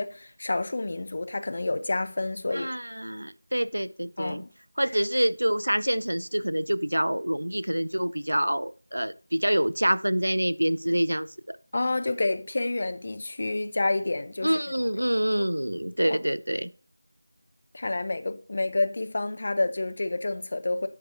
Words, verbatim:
少数民族，它可能有加分，所以啊，对对对对，哦，或者是就三线城市可能就比较容易，可能就比较呃比较有加分在那边之类这样子的。哦，就给偏远地区加一点，就嗯是那种嗯嗯，对哦，对对。看来每个每个地方它的就是这个政策都会。